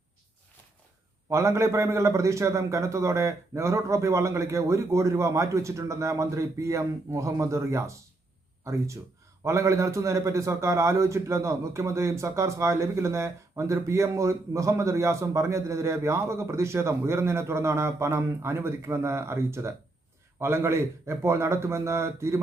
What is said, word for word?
വള്ളംകളി പ്രേമികളുടെ പ്രതിഷേധം കനത്തതോടെ നെഹ്റു ട്രോഫി വള്ളംകളിക്ക് ഒരു കോടി രൂപ മാറ്റിവെച്ചിട്ടുണ്ടെന്ന് മന്ത്രി പി എം മുഹമ്മദ് റിയാസ് അറിയിച്ചു. വള്ളംകളി നടത്തുന്നതിനെപ്പറ്റി സർക്കാർ ആലോചിച്ചിട്ടില്ലെന്ന് മുഖ്യമന്ത്രിയും സർക്കാർ സഹായം ലഭിക്കില്ലെന്ന് മന്ത്രി പി എം മുഹമ്മദ് റിയാസും പറഞ്ഞതിനെതിരെ വ്യാപക പ്രതിഷേധം ഉയർന്നതിനെ തുടർന്നാണ് പണം അനുവദിക്കുമെന്ന് അറിയിച്ചത്. വള്ളംകളി എപ്പോൾ നടത്തുമെന്ന് തീരുമാനം